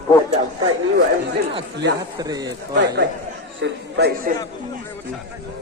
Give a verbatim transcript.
Tidak kelihatan. Baik, baik. Sip, baik, sip.